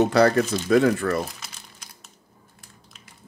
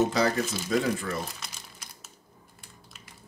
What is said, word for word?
packets of Benadryl.